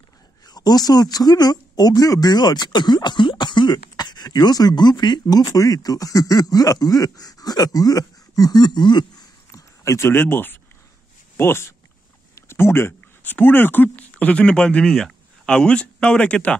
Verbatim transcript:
어서 들어 오늘 내가 요새 구피 구피ito. Excelente boss. Boss. Spoedig. Spoedig goed als het in de pandemie. Auzi? Nou, dat